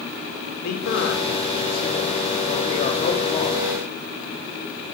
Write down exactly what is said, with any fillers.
The earth. We are both wrong.